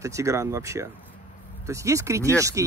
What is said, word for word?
Тигран вообще? То есть есть критические...